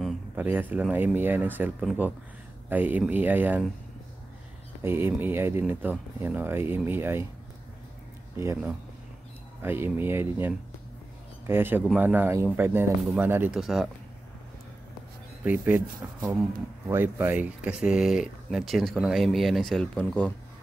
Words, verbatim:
Parehas sila ng M E I ng cellphone ko. Ay M E I yan. Ay M E I din ito. Yan o, ay M E I. Yan o. Ay M E I din yan. Kaya siya gumana, yung five ninety-nine gumana dito sa prepaid home wifi kasi na-change ko ng M E I ng cellphone ko.